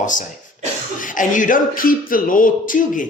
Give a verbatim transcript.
are saved. And you don't keep the law to get